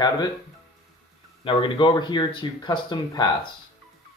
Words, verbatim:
out of it. Now we're going to go over here to custom paths.